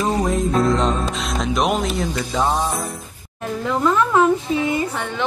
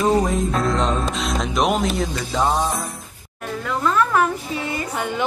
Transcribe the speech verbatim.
the way we love, and only in the dark. Hello mga momshies! Hello